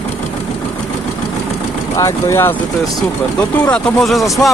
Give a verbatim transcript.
Tak do jazdy to jest super. Do tura to może za słabo.